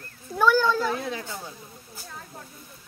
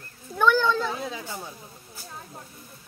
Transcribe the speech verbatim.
लो लो लो